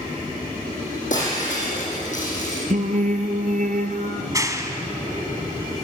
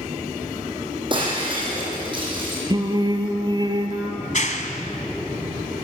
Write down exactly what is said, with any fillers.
(no speech)